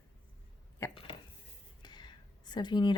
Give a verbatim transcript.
Yep. So if you need